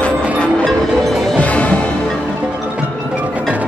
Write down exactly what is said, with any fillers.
(no speech)